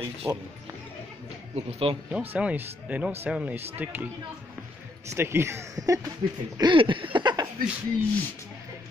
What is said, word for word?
Well, looking for? They don't sound like they don't sound like sticky. Sticky. Sticky.